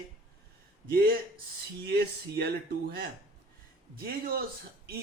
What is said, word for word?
ये सी ए C L two है। ये जो